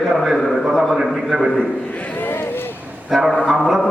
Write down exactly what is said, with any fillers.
হয়ে যাবে। কথা বলেন ঠিক না বেঠিক? কারণ আমরা